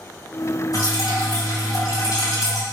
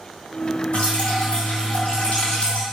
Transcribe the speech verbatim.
(no speech)